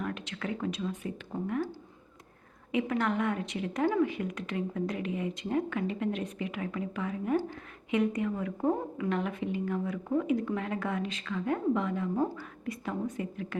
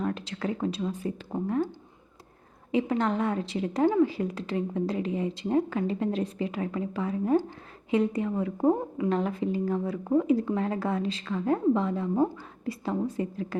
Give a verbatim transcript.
நாட்டு சர்க்கரை கொஞ்சமாக சேர்த்துக்கோங்க. இப்போ நல்லா அரைச்சி எடுத்தால் நம்ம ஹெல்த் ட்ரிங்க் வந்து ரெடி ஆகிடுச்சுங்க. கண்டிப்பாக இந்த ரெசிபியை ட்ரை பண்ணி பாருங்கள். ஹெல்த்தியாகவும் இருக்கும், நல்லா ஃபில்லிங்காகவும் இருக்கும். இதுக்கு மேலே கார்னிஷ்காக பாதாமும் பிஸ்தாவும் சேர்த்துருக்கேன்.